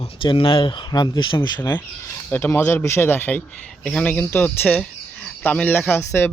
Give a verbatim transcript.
চেন্নাইয়ের রামকৃষ্ণ মিশনে। একটা মজার বিষয় দেখাই, এখানে কিন্তু হচ্ছে তামিল লেখা আছে